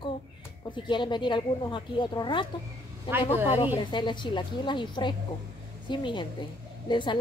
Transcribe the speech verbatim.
fresco, por si quieren venir algunos aquí otro rato. Tenemos para ofrecerles chilaquilas y fresco. Sí, mi gente. La ensalada